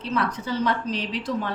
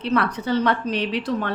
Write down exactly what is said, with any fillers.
की मागच्या जन्मात मे बी तुम्हाला